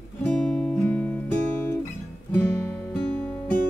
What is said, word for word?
(no speech)